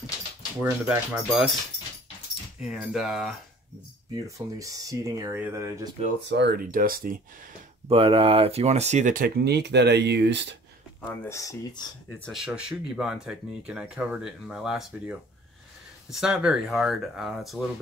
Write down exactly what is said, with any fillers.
we're in the back of my bus, and uh, beautiful new seating area that I just built. It's already dusty, but uh, if you want to see the technique that I used on this seats, it's a Shoshugiban technique, and I covered it in my last video. It's not very hard. Uh, it's a little bit